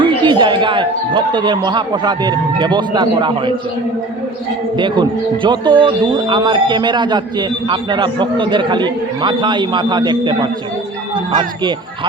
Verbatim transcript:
দুইটি জায়গায় ভক্তদের মহাপ্রসাদের ব্যবস্থা করা হয়েছে। দেখুন, যত দূর আমার ক্যামেরা যাচ্ছে আপনারা ভক্তদের খালি মাথায় মাথা দেখতে পাচ্ছেন। আজকে